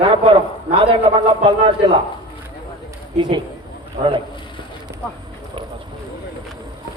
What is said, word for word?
వ్యాపారం నాదెండ్ల మండలం పల్నాడు జిల్లా తీసి